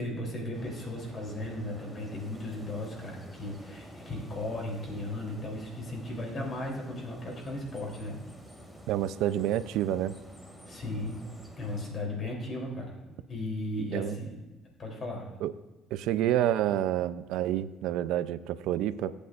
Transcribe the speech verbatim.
E você vê pessoas fazendo, né, também, tem muitos idosos, cara, que, que correm, que andam, então isso te incentiva ainda mais a continuar praticando esporte, né? É uma cidade bem ativa, né? Sim, é uma cidade bem ativa, cara. E, e assim, pode falar. Eu, eu cheguei a, a ir, na verdade, para Floripa